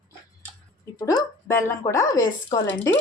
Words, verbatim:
ఇప్పుడు బెల్లం కూడా వేసుకోవాలండి.